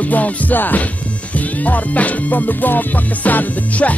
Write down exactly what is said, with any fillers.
wrong side. Artifacts from the wrong fucking side of the track.